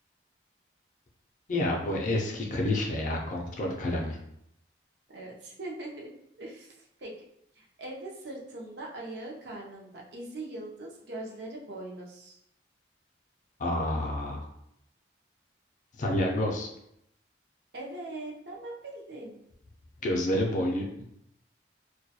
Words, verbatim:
Ya bu eski klişe ya kontrol kalemi. Evet. Peki. Evi sırtında, ayağı karnında, izi yıldız, gözleri boynuz. Aa, salyangoz. Evet, hemen bildin. Gözleri boyu.